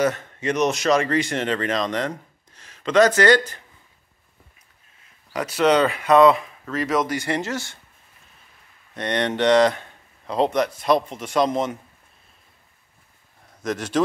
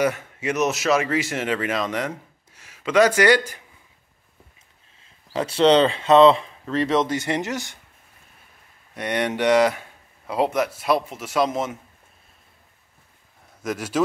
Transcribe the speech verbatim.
Uh, get a little shot of grease in it every now and then. But that's it. That's uh, how to rebuild these hinges. And uh, I hope that's helpful to someone that is doing